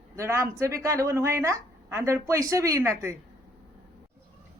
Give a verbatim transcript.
जर आमचं बी कालवण व्हाय ना आणि जर पैसे बी येईना ते